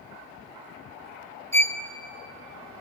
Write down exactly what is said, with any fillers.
(no speech)